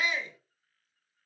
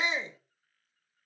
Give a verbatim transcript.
Hey!